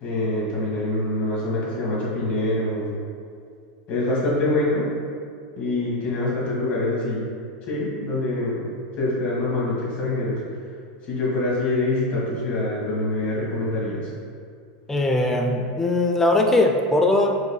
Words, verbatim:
Eh, también hay una zona que se llama Chapinero. Es bastante bueno y tiene bastantes lugares así, sí, donde se hospedan normalmente extranjeros. Si yo fuera así de visitar tu ciudad, ¿en dónde me recomendarías? Eh, mm, la verdad que Córdoba.